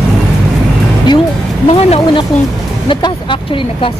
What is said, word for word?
Yung mga nauna kong nagkas actually nagkas